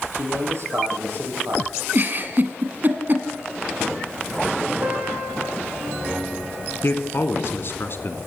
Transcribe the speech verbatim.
Tirando os caras, deixa ele faz. It always is trusted.